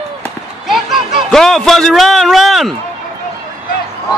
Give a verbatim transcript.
Go, Fuzzy, run, run!